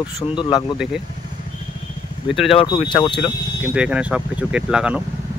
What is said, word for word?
খুব সুন্দর লাগলো দেখে, ভিতরে যাওয়ার খুব ইচ্ছা করছিল, কিন্তু এখানে সব কিছু গেট লাগানো।